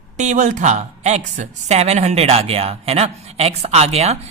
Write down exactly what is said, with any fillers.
table था x seven hundred आ गया है ना, x आ गया